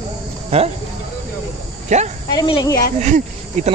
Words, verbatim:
हाँ क्या? अरे मिलेंगे यार इतना